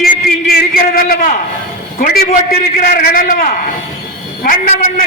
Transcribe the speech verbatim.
இங்கே இருக்கிறது அல்லவா, கொடி போட்டிருக்கிறார்கள் அல்லவா, வண்ண வண்ண